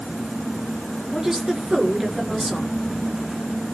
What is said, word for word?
What is the food of a Muslim?